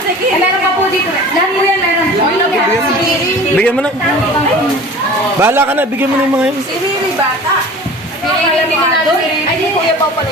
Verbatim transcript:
Meron pa po dito. Lahat po yan meron. Bigyan mo na. Bahala ka na, bigyan mo na yung mga yun. Si Riri bata. Si Riri bata. Ay, di Kuya Pao pala.